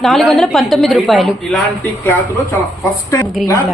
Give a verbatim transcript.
నాలుగు వందల పంతొమ్మిది రూపాయలు. ఇలాంటి క్లాత్ లో చాలా ఫస్ట్ టైం గ్రీన్